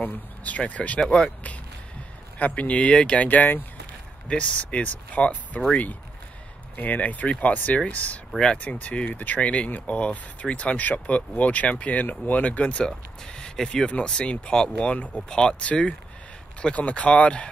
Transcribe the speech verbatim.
From Strength Coach Network. Happy New Year, gang gang. This is part three in a three-part series reacting to the training of three-time shot put world champion Werner Günther. If you have not seen part one or part two, click on the card